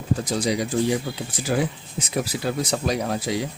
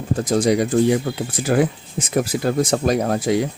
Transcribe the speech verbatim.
पता चल जाएगा। जो ये पर कैपेसिटर है इस कैपेसिटर पे सप्लाई आना चाहिए।